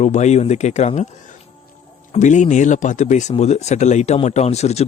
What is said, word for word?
ரூபாய் வந்து கேட்குறாங்க. விலை நேரில் பார்த்து பேசும்போது சற்று லைட்டாக மட்டும் அனுசரித்து